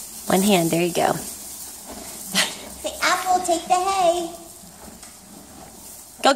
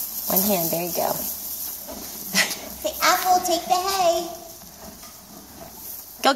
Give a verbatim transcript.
One hand, there you go. Say, Apple, take the hay.